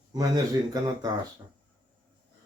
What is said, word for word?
У мене жінка Наташа.